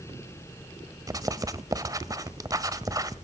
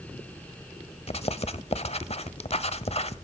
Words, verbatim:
(no speech)